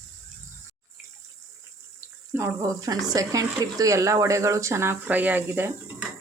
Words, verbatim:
ನೋಡ್ಬೋದು friends, second ಟ್ರಿಪ್ದು ಎಲ್ಲ ವಡೆಗಳು ಚೆನ್ನಾಗಿ ಫ್ರೈ ಆಗಿದೆ.